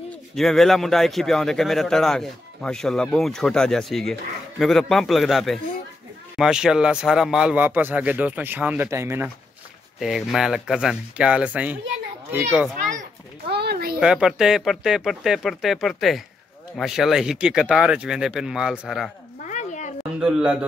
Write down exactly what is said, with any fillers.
जिवें वेला मुंडा एक ही पिया होंदे कि मेरा तड़ाक माशाल्लाह बहुत छोटा जा सीगे मेरे को तो पंप लगदा पे माशाल्लाह सारा माल वापस आ गया दोस्तों शाम दा टाइम है ना ते मैं कजन क्या हाल है सही ठीक हो पढ़ते पढ़ते पढ़ते पढ़ते पढ़ते माशाल्लाह हिकी कतार च वेंदे पिन माल सारा अल्हम्दुलिल्लाह।